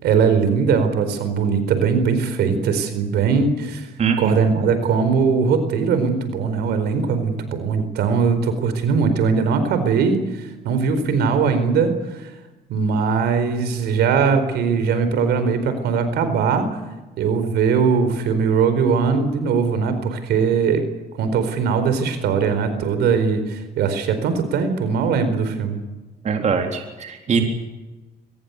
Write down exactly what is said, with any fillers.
Ela é linda, é uma produção bonita, bem, bem feita, assim, bem Uhum. coordenada, como o roteiro é muito bom, né? O elenco é muito bom, então eu tô curtindo muito. Eu ainda não acabei, não vi o final ainda, mas já que já me programei para quando acabar, eu ver o filme Rogue One de novo, né? Porque conta o final dessa história, né? Toda, e eu assisti há tanto tempo, mal lembro do filme. Verdade. E